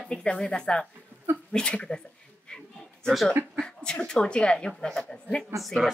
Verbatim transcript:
ってきた上田さん見てください。ちょっとちょっとオチが良くなかったですね。すいません。